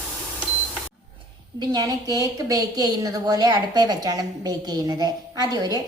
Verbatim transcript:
ഇത് ഞാൻ cake bake ചെയ്യുന്നത് പോലെ അടുപ്പേ വെച്ചാണ് ബേക്ക് ചെയ്യുന്നത്. ആദ്യം ഒരു